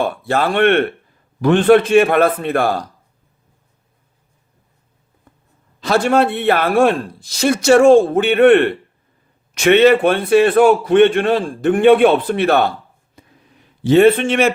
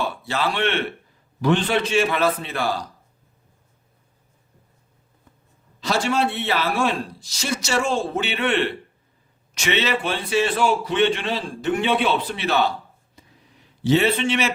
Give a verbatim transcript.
양을 문설주에 발랐습니다. 하지만 이 양은 실제로 우리를 죄의 권세에서 구해주는 능력이 없습니다. 예수님의